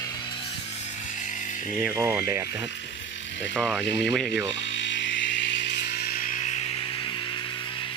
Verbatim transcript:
นี่ก็แดดนะครับแต่ก็ยังมีเมฆอยู่